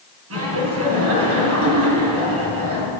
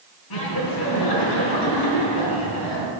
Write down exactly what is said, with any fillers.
(no speech)